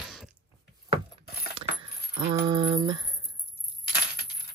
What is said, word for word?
Um,